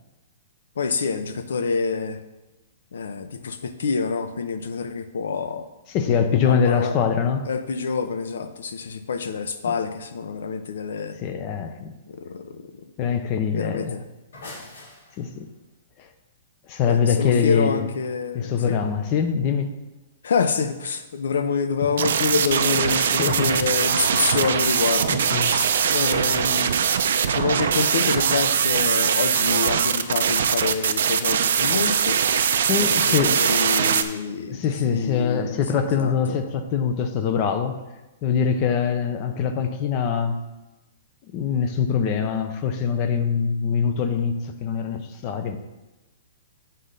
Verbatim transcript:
Poi sì, è un giocatore eh, di prospettiva, no? Quindi è un giocatore che può... Sì, sì, è il più giovane Man della mano, squadra, è il no? più giovane, esatto, sì, sì, sì. Poi c'è delle spalle che sono veramente Sì, delle... è sì. Però è eh, incredibile. veramente... Sì, sì. Sarebbe da Sono fiero chiedergli il anche... suo Sì. programma. Sì, dimmi. Ah sì, dovremmo, dovevamo chiudere delle discussioni al riguardo. Ehm, sono anche contento che Franz eh, oggi abbia evitato di fare i suoi soliti comunque, Sì, sì, quindi, sì, sì, si è, quindi si è trattenuto, si è senza... trattenuto, è stato bravo. Devo dire che anche la panchina, nessun problema, forse magari un minuto all'inizio che non era necessario.